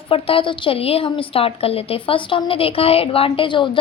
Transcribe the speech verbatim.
पड़ता है। तो चलिए हम स्टार्ट कर लेते हैं। फर्स्ट हमने देखा है एडवांटेज ऑफ द